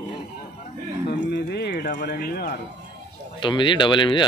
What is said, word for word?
తొమ్మిది డబల్ ఎనిమిది ఆరు తొమ్మిది డబల్ ఎనిమిది